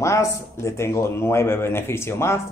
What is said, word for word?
más, le tengo nueve beneficios más.